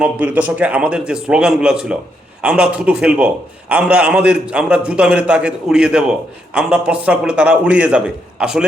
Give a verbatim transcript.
নব্বইয়ের দশকে আমাদের যে স্লোগানগুলো ছিল, আমরা থুতু ফেলবো, আমরা আমাদের আমরা জুতা মেরে তাকে উড়িয়ে দেব, আমরা প্রস্রাব করলে তারা উড়িয়ে যাবে, আসলে